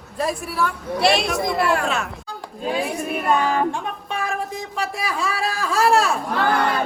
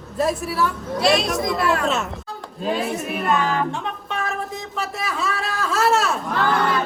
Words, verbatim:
जय श्री राम, जय श्री राम, जय श्री राम, नमः पार्वती पते हर हर।